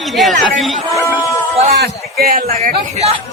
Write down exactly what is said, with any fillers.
Plastic ke lagi.